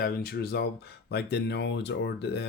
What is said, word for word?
DaVinci Resolve, like the nodes or the